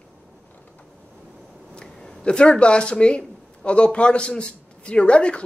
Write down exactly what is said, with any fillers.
The third blasphemy, although Protestants theoretically